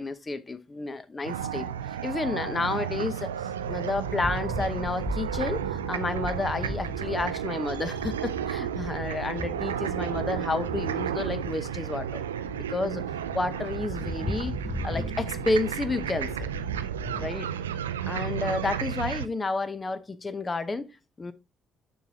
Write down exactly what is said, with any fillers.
initiative, n- nice step. Even nowadays, uh, the plants are in our kitchen. Uh, my mother, I actually asked my mother and it teaches my mother how to use the like wastage water, because water is very uh, like expensive, you can say, right? And uh, that is why even our in our kitchen garden. mm,